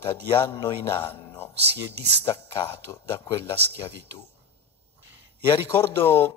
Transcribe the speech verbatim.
di anno in anno si è distaccato da quella schiavitù. E a ricordo